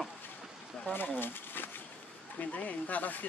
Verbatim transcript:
Sao này? Mình thấy hình ta đã